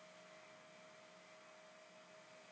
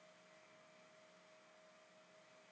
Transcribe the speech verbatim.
(no speech)